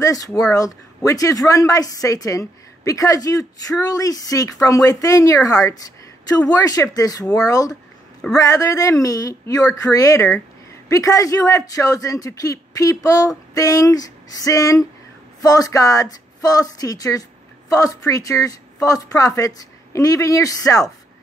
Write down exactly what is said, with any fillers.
this world, which is run by Satan, because you truly seek from within your hearts to worship this world rather than me, your creator, because you have chosen to keep people, things, sin, false gods, false teachers, false preachers, false prophets, and even yourself